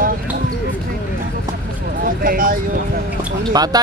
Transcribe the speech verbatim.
Patay.